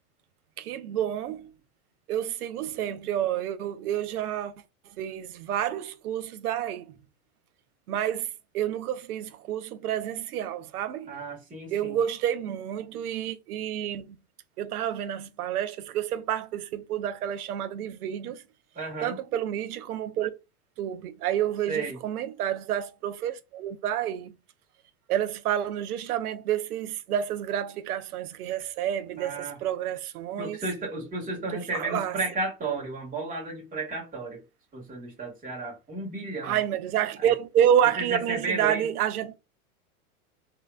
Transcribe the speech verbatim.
Que bom. Eu sigo sempre, ó. Eu, eu já fiz vários cursos daí, mas eu nunca fiz curso presencial, sabe? Ah, sim, Eu sim. gostei muito e, e eu estava vendo as palestras, que eu sempre participo daquela chamada de vídeos, tanto Aham, pelo Meet como pelo YouTube. Aí eu vejo os sei. comentários das professoras daí. Elas falam justamente desses, dessas gratificações que recebem, dessas Ah, professores, progressões. ta- os professores estão Tu recebendo os falasse. precatórios, uma bolada de precatório, os professores do estado do Ceará. Um Ai, bilhão. meu Deus, aqui- Aí, eu, eu aqui vocês na minha receberam cidade, aí? a gente